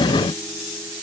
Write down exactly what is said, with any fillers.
(no speech)